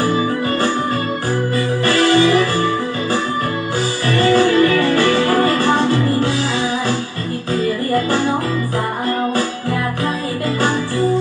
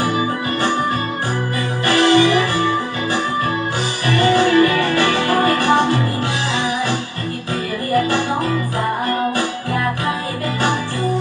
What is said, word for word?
(no speech)